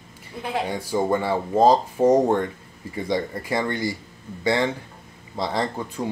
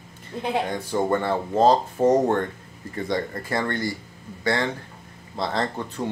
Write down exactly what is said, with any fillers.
And so when I walk forward, because I, I can't really bend my ankle too